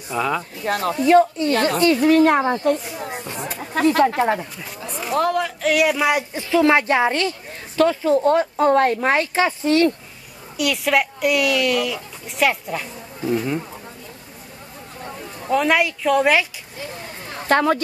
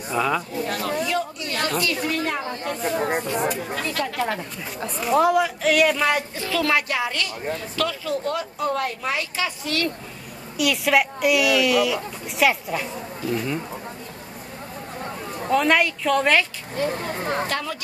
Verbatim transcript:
Aha. Jo, izvinjavam se, nisam htjela da... Ovo je, su Mađari, to su ovaj majka, sin i sve, i sestra. Onaj čovek, tamo